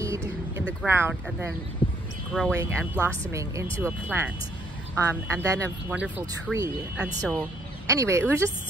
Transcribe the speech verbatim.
seed in the ground and then growing and blossoming into a plant, um, and then a wonderful tree. And so anyway, it was just